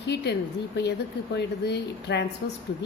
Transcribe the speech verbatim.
Heat energy இப்போ எதுக்கு போயிடுது? Transfers to the